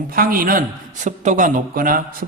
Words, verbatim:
곰팡이는 습도가 높거나 습